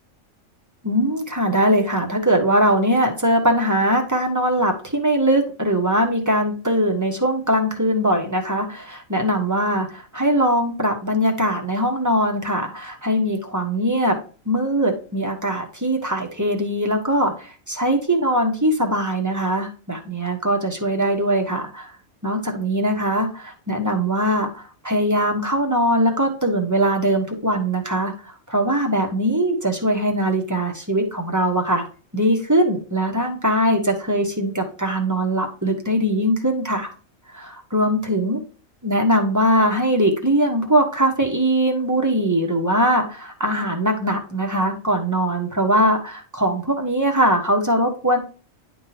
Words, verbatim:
อืมค่ะได้เลยค่ะถ้าเกิดว่าเราเนี่ยเจอปัญหาการนอนหลับที่ไม่ลึกหรือว่ามีการตื่นในช่วงกลางคืนบ่อยนะคะแนะนำว่าให้ลองปรับบรรยากาศในห้องนอนค่ะให้มีความเงียบมืดมีอากาศที่ถ่ายเทดีแล้วก็ใช้ที่นอนที่สบายนะคะแบบนี้ก็จะช่วยได้ด้วยค่ะนอกจากนี้นะคะแนะนำว่าพยายามเข้านอนแล้วก็ตื่นเวลาเดิมทุกวันนะคะ เพราะว่าแบบนี้จะช่วยให้นาฬิกาชีวิตของเราอะค่ะดีขึ้นและร่างกายจะเคยชินกับการนอนหลับลึกได้ดียิ่งขึ้นค่ะรวมถึงแนะนำว่าให้หลีกเลี่ยงพวกคาเฟอีนบุหรี่หรือว่าอาหารหนักๆนะคะก่อนนอนเพราะว่าของพวกนี้อะค่ะเขาจะรบกวน